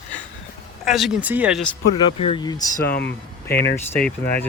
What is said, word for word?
As you can see, I just put it up here, used some painter's tape, and then I just